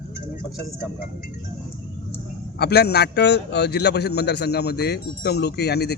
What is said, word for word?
मी पक्षाचंच काम करणार. आपल्या नाटळ जिल्हा परिषद मतदारसंघामध्ये उत्तम लोके यांनी